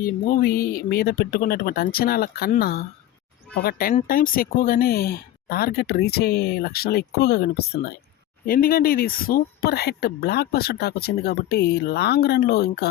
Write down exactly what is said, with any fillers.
ఈ మూవీ మీద పెట్టుకున్నటువంటి అంచనాల కన్నా ఒక టెన్ టైమ్స్ ఎక్కువగానే టార్గెట్ రీచ్ అయ్యే లక్షణాలు ఎక్కువగా కనిపిస్తున్నాయి. ఎందుకంటే ఇది super hit block buster talk వచ్చింది కాబట్టి లాంగ్ రన్లో ఇంకా